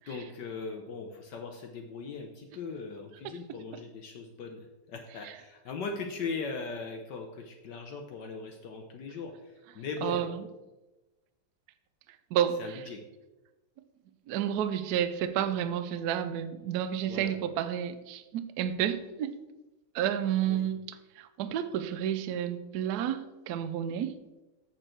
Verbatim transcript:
Donc, euh, bon, il faut savoir se débrouiller un petit peu euh, en cuisine pour manger des choses bonnes. À moins que tu aies euh, que, que tu aies de l'argent pour aller au restaurant tous les jours. Mais bon, Euh, c'est bon, un budget. un gros budget, c'est pas vraiment faisable. Donc, j'essaye de Voilà. préparer un peu. Oui. Euh, mon plat préféré, c'est un plat camerounais.